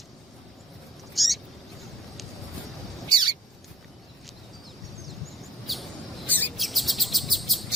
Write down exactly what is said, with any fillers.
(no speech)